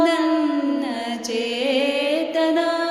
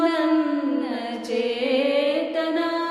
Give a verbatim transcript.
ನನ್ನ ಚೇತನ